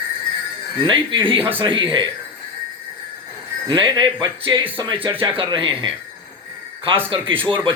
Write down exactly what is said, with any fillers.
नई पीढ़ी हंस रही है, नए नए बच्चे इस समय चर्चा कर रहे हैं, खासकर किशोर बच्चे।